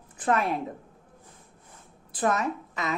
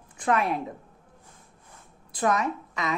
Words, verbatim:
triangle, triangle.